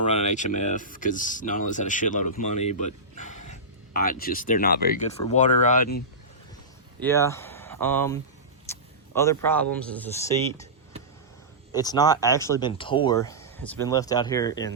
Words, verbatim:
run an H M F because not only is that a shitload of money, but I just, they're not very good for water riding. Yeah. Um, other problems is the seat. It's not actually been tore. It's been left out here in